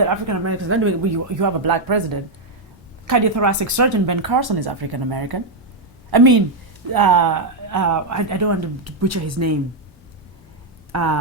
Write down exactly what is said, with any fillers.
African Americans, then you, you have a black president. Cardiothoracic surgeon Ben Carson is African American. I mean, uh, uh, I, I don't want to butcher his name. Uh,